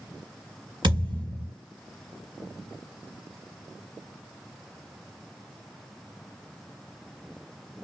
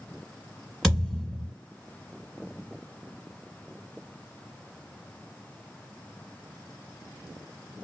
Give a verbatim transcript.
(no speech)